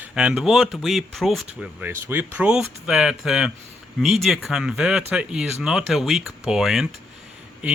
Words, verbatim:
And what we proved with this? We proved that uh, media converter is not a weak point